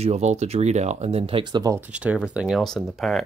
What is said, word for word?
you a voltage readout and then takes the voltage to everything else in the pack.